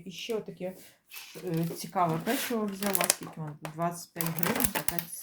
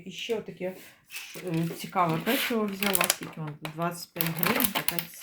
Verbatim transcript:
І ще таке цікаве печиво взяла, скільки воно, двадцять п'ять гривень, така